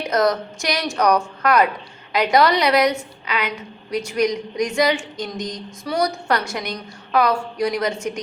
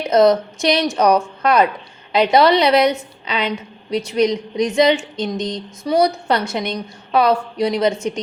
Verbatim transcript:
a change of heart at all levels and which will result in the smooth functioning of university.